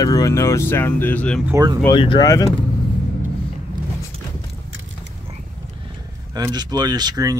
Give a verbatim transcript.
Everyone knows sound is important while you're driving. And then just below your screen